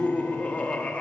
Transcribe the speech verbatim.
(no speech)